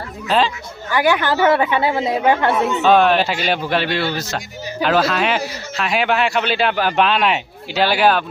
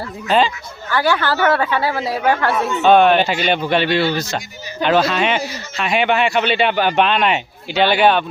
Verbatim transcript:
আগে হাঁহ ধৰা দেখা নাই মানে এবাৰ ফাৰ্ষ্ট দেখিছোঁ। হয় থাকিলে ভোগালী বিহুৰ শুভেচ্ছা। আৰু হাঁহে হাঁহে বাঁহে খাবলৈ এতিয়া বাঁহ নাই এতিয়ালৈকে।